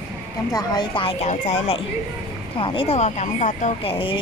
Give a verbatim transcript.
咁就可以帶狗仔嚟，同埋呢度個感覺都幾